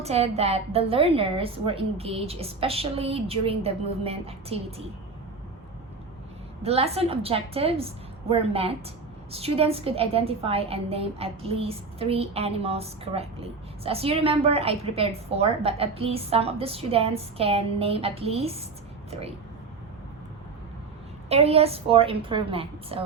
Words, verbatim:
said that the learners were engaged, especially during the movement activity. The lesson objectives were met. Students could identify and name at least three animals correctly. So as you remember, I prepared four, but at least some of the students can name at least three. Areas for improvement. So